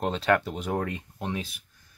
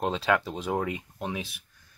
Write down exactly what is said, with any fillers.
got the tap that was already on this